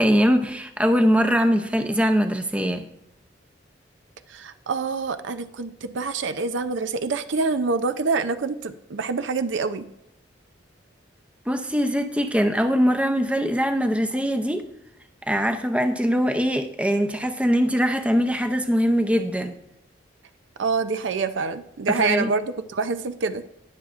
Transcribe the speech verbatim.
ايام اول مره اعمل فيها الاذاعه المدرسيه. اه، انا كنت بعشق الاذاعه المدرسيه. ايه ده؟ احكي لي عن الموضوع كده، انا كنت بحب الحاجات دي قوي. بصي يا ستي، كان اول مره اعمل فيها الاذاعه المدرسيه دي. آه، عارفه بقى انت اللي هو ايه، آه، انت حاسه ان انت رايحه تعملي حدث مهم جدا. اه، دي حقيقه فعلا، دي حقيقه، انا فانت برضو كنت بحس بكده.